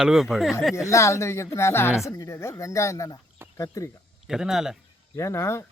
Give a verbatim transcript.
அழுவப்படும் எல்லாம் அளந்து வைக்கிறதுனால அரசன் கிடையாது, வெங்காயம் தானே, கத்திரிக்காய். எதனால? ஏன்னா